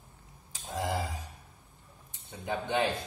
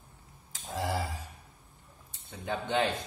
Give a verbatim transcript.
Ah, sedap guys.